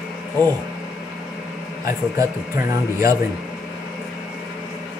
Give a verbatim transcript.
Oh, I forgot to turn on the oven.